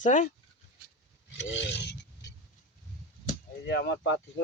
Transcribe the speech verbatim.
এই যে আমার পাতি